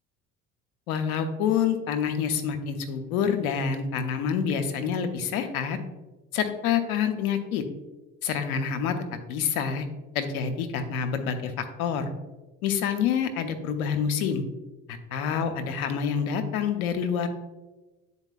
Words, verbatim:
Walaupun tanahnya semakin subur dan tanaman biasanya lebih sehat, serta tahan penyakit, serangan hama tetap bisa terjadi karena berbagai faktor. Misalnya ada perubahan musim, atau ada hama yang datang dari luar.